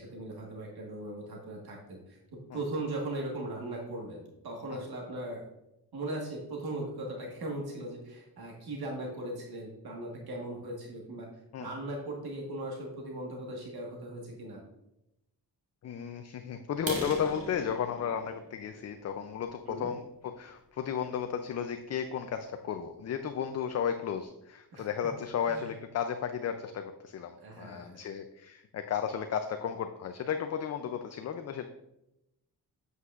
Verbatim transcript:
সাথে মিলে হয়তোবা একটা রুমের মধ্যে আপনারা থাকতেন। তো হুম। প্রথম যখন এরকম রান্না করলেন, তখন হুম। আসলে আপনার মনে আছে প্রথম অভিজ্ঞতাটা কেমন ছিল? যে আ কি রান্না করেছিলেন? রান্নাটা কেমন হয়েছিল? কিংবা হুম। রান্না করতে গিয়ে কোন আসলে প্রতিবন্ধকতার শিকার হতে হয়েছে কিনা? উম প্রতিবন্ধকতা বলতে যখন আমরা রান্না করতে গেছি তখন মূলত হুম। প্রথম প প্রতিবন্ধকতা ছিল যে কে কোন কাজটা করব। যেহেতু বন্ধু সবাই ক্লোজ। তো দেখা যাচ্ছে সবাই আসলে একটু কাজে ফাঁকি দেওয়ার চেষ্টা করতেছিলাম। আ হ্যাঁ। যে কার আসলে কাজটা কম করতে হয়। সেটা একটা প্রতিবন্ধকতা ছিল। কিন্তু সে